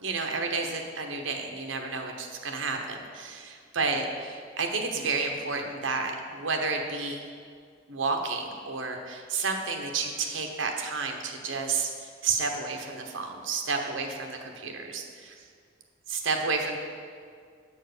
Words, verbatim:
You know, every day's a, a new day and you never know what's going to happen. But I think it's very important that whether it be walking or something that you take that time to just step away from the phone, step away from the computers, step away from